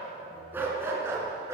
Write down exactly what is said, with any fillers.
(no speech)